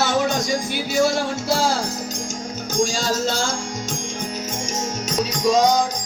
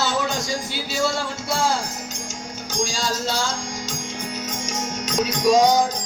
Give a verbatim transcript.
आवड असेल ती देवाला म्हणतात. कोणी अल्लाह, कोणी गॉड,